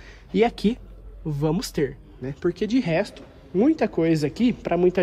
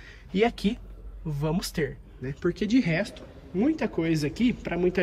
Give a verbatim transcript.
E aqui vamos ter, né? Porque de resto, muita coisa aqui, para muita